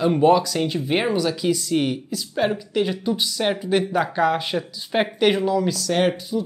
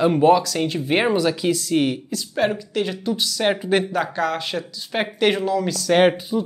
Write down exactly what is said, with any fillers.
unboxing, de vermos aqui se... Espero que esteja tudo certo dentro da caixa, espero que esteja o nome certo, tudo